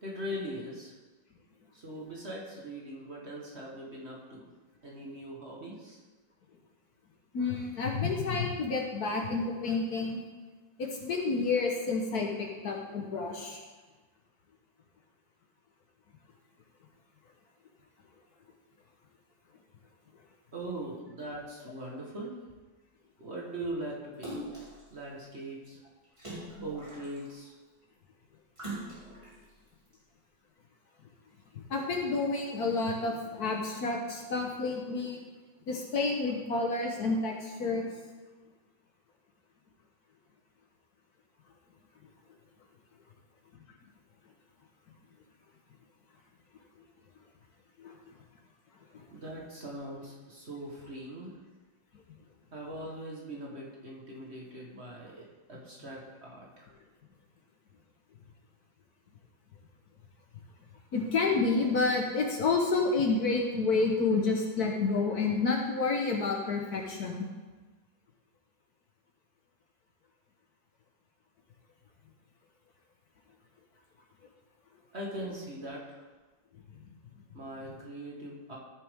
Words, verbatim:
It really is. So, besides reading, what else have you been up to? Any new hobbies? Hmm, I've been trying to get back into painting. It's been years since I picked up a brush. Oh, that's wonderful. What do you like to paint? Landscapes, portraits? I've been doing a lot of abstract stuff lately, just playing with colors and textures. That sounds so freeing. I've always been a bit intimidated by abstract art. It can be, but it's also a great way to just let go and not worry about perfection. I can see that my creative